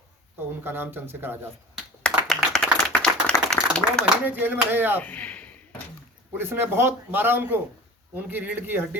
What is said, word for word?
तो उनका नाम चंद्रशेखर आजाद। नौ महीने जेल में रहे आप, पुलिस ने बहुत मारा उनको, उनकी रीढ़ की हड्डी